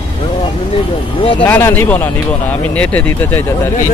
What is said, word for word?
না না নিব না নিব না, আমি নেটে দিতে চাইতেছি আর কি।